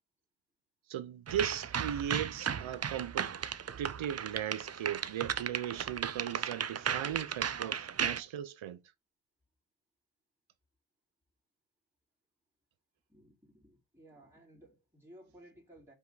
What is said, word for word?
So this creates a competitive landscape where innovation becomes a defining factor of national strength. Yeah, and geopolitical